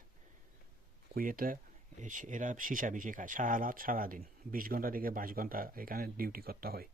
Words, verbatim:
কুয়েতে এরা হিসাব শিখায় সারা রাত সারাদিন বিশ ঘন্টা থেকে বাইশ ঘন্টা এখানে ডিউটি করতে হয়।